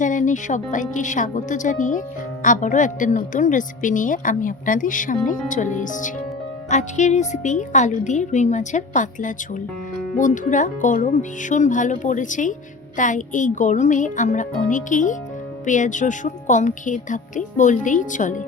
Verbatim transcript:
চ্যানেলে সবাইকে স্বাগত জানিয়ে আবারও একটা নতুন রেসিপি নিয়ে আমি আপনাদের সামনে চলে এসেছি। আজকের রেসিপি আলু দিয়ে রুই মাছের পাতলা ঝোল। বন্ধুরা, গরম ভীষণ ভালো পড়েছে, তাই এই গরমে আমরা অনেকেই পেঁয়াজ রসুন কম খেয়ে থাকতে বললেই চলে।